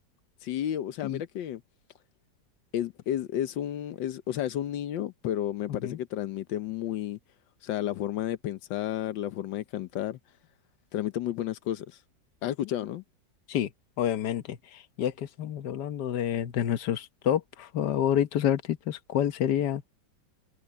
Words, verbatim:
Sí, o sea, Y, mira que es, es, es un, es, o sea, es un niño, pero me parece ok. que transmite muy, o sea, la forma de pensar, la forma de cantar, transmite muy buenas cosas. ¿Has escuchado, no? Sí, obviamente. Ya que estamos hablando de, de nuestros top favoritos artistas, ¿cuál sería?